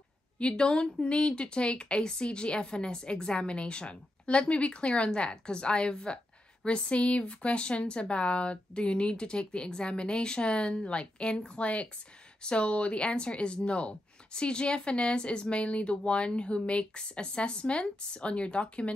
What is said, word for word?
You don't need to take a C G F N S examination. Let me be clear on that, because I've received questions about, do you need to take the examination, like N C L E X? So the answer is no. C G F N S is mainly the one who makes assessments on your document